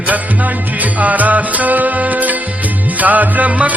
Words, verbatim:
रत्नांची आरास साज